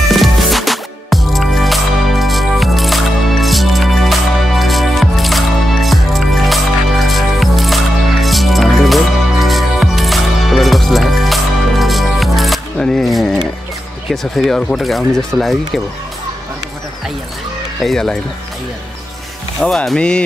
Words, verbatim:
अनि के छ फेरि अर्को पटक आउने जस्तो लाग्यो कि के भयो? आइहाल्ला हैन। अब हामी